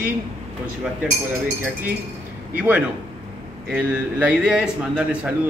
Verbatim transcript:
con Sebastián Colavecchia aquí. Y bueno, el, la idea es mandarle saludos